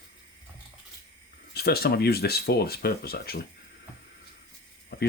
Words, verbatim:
It's the first time I've used this for this purpose, actually. I've